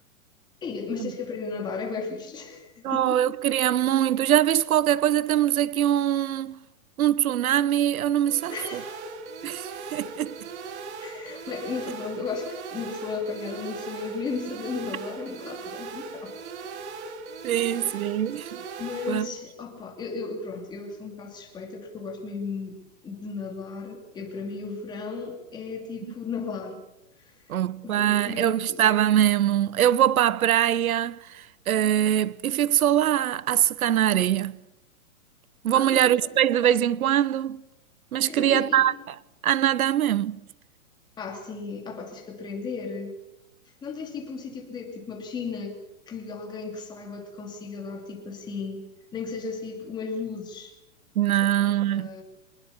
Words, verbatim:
Ih, mas tens que aprender a nadar, é bem fixe. Oh, eu queria muito. Já viste qualquer coisa? Temos aqui um, um tsunami. Eu não me safo. Mas, mas pronto, eu acho que uma pessoa apanhada no sul, mesmo sabendo nadar, é um bocado complicado. Sim, sim. Mas, opa, eu, eu, pronto, eu sou um bocado suspeita porque eu gosto mesmo de nadar. Eu, para mim, o verão é tipo nadar. Opa, eu gostava mesmo. Eu vou para a praia, eh, e fico só lá a secar na areia. Vou molhar Ah, os pés de vez em quando, mas queria estar sim. a nadar mesmo. Ah, sim. Ah, pá, tens que aprender. Não tens tipo um sítio que dê, tipo uma piscina que alguém que saiba te consiga dar tipo assim, nem que seja assim umas luzes, só Não, para.